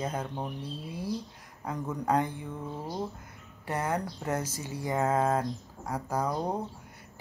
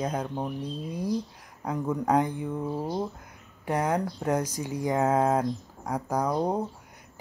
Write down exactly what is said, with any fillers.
Harmony, Anggun Ayu, dan Brazilian atau